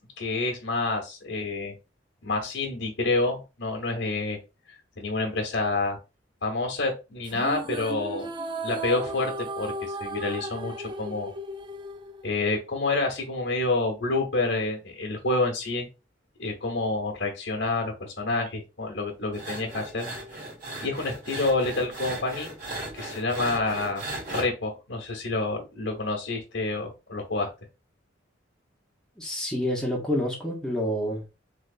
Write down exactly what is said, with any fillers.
que es más, eh, más indie, creo. No, no es de, de ninguna empresa famosa ni nada, pero la pegó fuerte porque se viralizó mucho como, eh, cómo era así como medio blooper eh, el juego en sí, eh, cómo reaccionaban los personajes, cómo- lo, lo que tenías que hacer. Y es un estilo Lethal Company que se llama Repo. No sé si lo, lo conociste o, o lo jugaste. Sí, ese lo conozco, no.